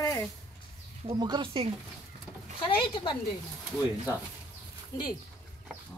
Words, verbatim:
Gue mau kersing. Sana itu banding. Gue entah. Di.